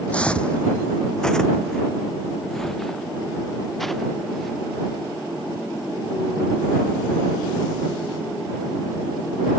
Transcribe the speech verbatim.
(no speech)